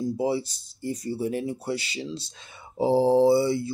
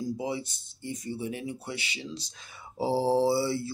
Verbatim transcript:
inbox if you got any questions or you